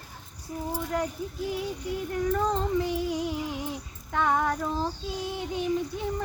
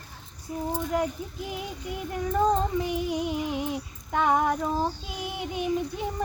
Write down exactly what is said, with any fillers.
सूरज की किरणों में तारों की रिमझिम